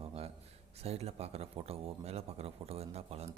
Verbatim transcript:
சைடில் பார்க்குற ஃபோட்டோவோ மேலே பார்க்குற ஃபோட்டோவோ இருந்தால் பலன்